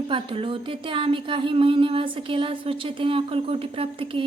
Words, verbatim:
पातलो. तेथे आम्ही काही महिने वास केला. स्वच्छतेने अक्कलकोटी प्राप्त केली.